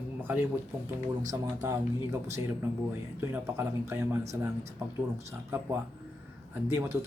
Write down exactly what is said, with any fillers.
makalimot pong tumulong sa mga taong hinigaw po sa hirap ng buhay. Ito ay napakalaking kayamanan sa langit sa pagtulong sa kapwa at di matutunan